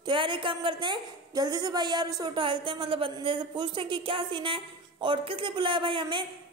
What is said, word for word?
तो यार एक काम करते हैं, जल्दी से भाई यार उसे उठा लेते हैं, मतलब बंदे से पूछते हैं कि क्या सीन है और किस लिए बुलाया भाई हमें।